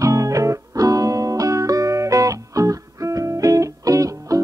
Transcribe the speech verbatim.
(no speech)